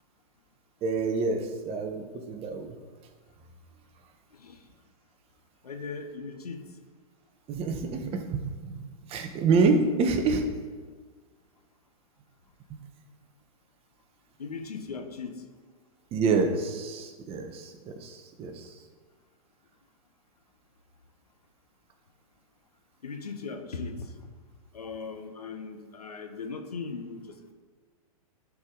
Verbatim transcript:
Uh, yes, I will put it that way. Why the you cheat? Me? If you cheat, you have cheat. Yes, yes, yes, yes. If you cheat, you have cheat. Um, and uh, there's nothing you justify